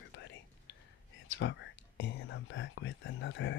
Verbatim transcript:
Everybody, it's Robert, and I'm back with another